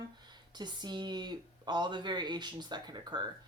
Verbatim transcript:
to see all the variations that could occur.